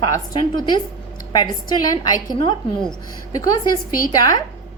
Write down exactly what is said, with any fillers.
fastened to this pedestal and I cannot move because his feet are